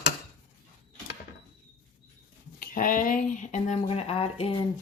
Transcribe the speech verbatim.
Okay, and then we're gonna add in